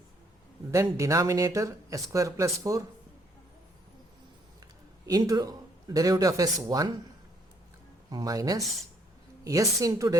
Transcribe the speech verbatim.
then denominator s square plus four into derivative of s one minus s into